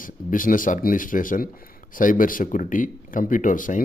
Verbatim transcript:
business administration, cyber security, computer science,